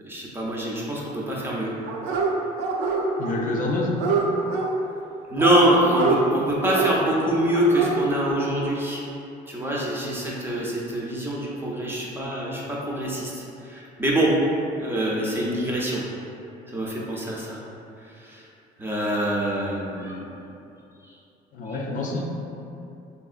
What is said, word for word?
Je sais pas, moi je pense qu'on peut pas faire mieux. Mieux que les autres? Non, on ne peut pas faire beaucoup mieux que ce qu'on a aujourd'hui. Tu vois, j'ai cette, cette vision du progrès, je ne suis, suis pas progressiste. Mais bon, euh, c'est une digression, ça m'a fait penser à ça. Euh... Ouais, je pense, non?